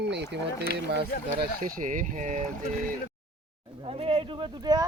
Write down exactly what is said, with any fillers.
ইতিমধ্যে মাছ ধরা শেষে যে